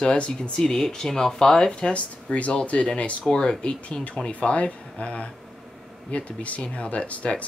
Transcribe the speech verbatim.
So as you can see, the H T M L five test resulted in a score of eighteen twenty-five. Uh, yet to be seen how that stacks